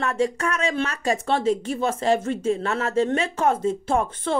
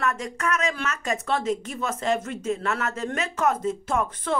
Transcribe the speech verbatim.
na dey carry market come dey give us every day. Na na dey make us dey talk. So